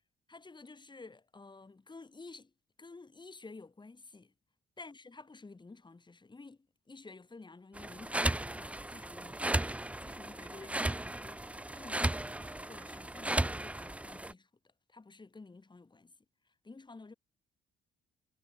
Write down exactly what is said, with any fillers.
它这个就是呃跟医跟医学有关系，但是它不属于临床知识，因为医学有分两种，一个临床知识就是基础的，基础的就是基础的，或者是分别的基础的，它不是跟临床有关系。临床的